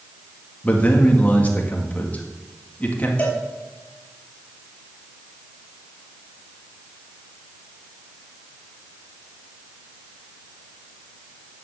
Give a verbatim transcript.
But therein lies the comfort. It can.